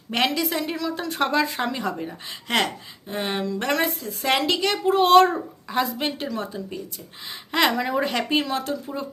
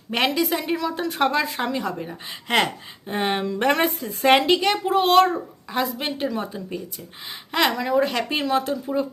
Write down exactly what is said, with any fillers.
Mandy স্যান্ডির মতন সবার স্বামী হবে না। হ্যাঁ, মানে স্যান্ডিকে পুরো ওর হাজব্যান্ডের মতন পেয়েছে। হ্যাঁ, মানে ওর হ্যাপির মতন পুরো